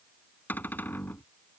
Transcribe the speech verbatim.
(no speech)